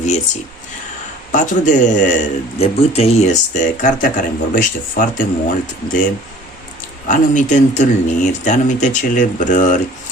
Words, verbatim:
vieții. Patru de, de bâtei este cartea care îmi vorbește foarte mult de anumite întâlniri, de anumite celebrări,